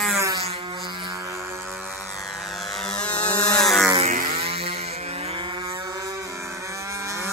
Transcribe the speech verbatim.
(no speech)